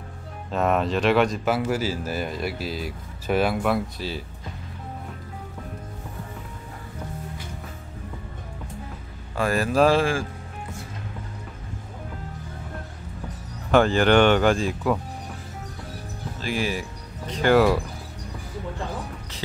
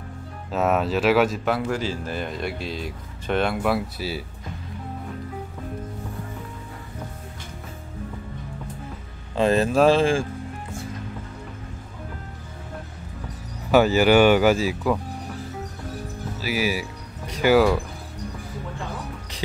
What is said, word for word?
자, 여러가지 빵들이 있네요. 여기 조향방지, 아, 옛날 아, 여러가지 있고, 여기 켜